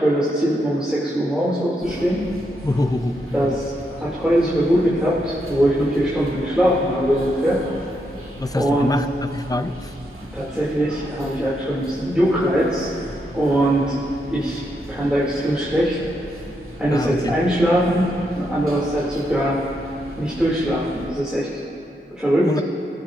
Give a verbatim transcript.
Das Ziel, um sechs Uhr morgens aufzustehen. Das hat heute sogar gut geklappt, wo ich nur vier Stunden geschlafen habe ungefähr. Was hast und du gemacht, darf ich fragen? Tatsächlich habe ich halt schon ein bisschen Juckreiz und ich kann da extrem schlecht einerseits ja, okay. einschlafen, andererseits sogar nicht durchschlafen. Das ist echt verrückt.